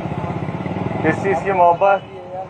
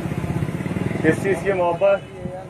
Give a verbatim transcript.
किस चीज़ की मोहब्बत?